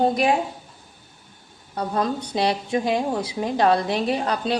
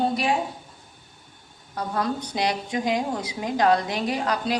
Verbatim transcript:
हो गया। अब हम स्नैक जो है वो इसमें डाल देंगे। आपने